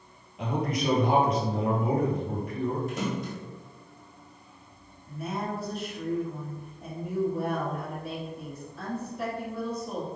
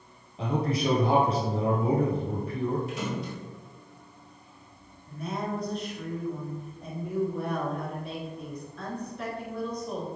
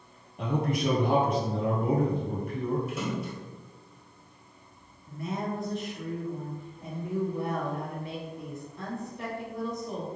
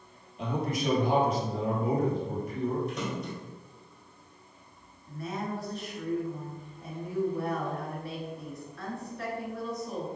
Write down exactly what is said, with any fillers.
I hope you showed Hopperson that our motives were pure. The man was a shrewd one, and knew well how to make these unsuspecting little souls